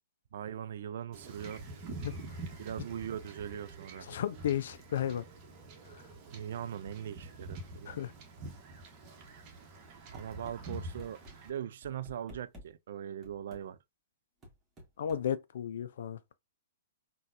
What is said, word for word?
Hayvanı yılan ısırıyor. Biraz uyuyor, düzeliyor sonra. Çok değişik bir hayvan. Dünyanın en değişikleri. Ama Valporsu dövüşte nasıl alacak ki? Öyle bir olay var. Ama Deadpool gibi falan.